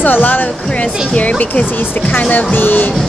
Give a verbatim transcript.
So a lot of Koreans here because it's the kind of the